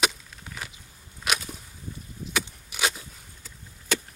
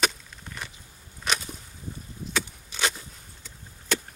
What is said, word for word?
(no speech)